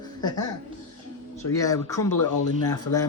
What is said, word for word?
So yeah, we crumble it all in there for them.